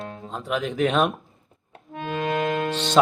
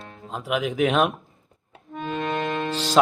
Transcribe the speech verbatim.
ਅੰਤਰਾ ਦੇਖਦੇ ਹਾਂ।